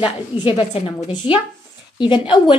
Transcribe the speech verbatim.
لا الإجابات النموذجية. إذا أول